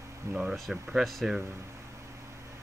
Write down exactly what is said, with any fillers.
not as impressive